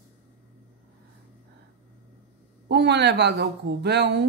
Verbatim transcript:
um elevado ao cubo é um.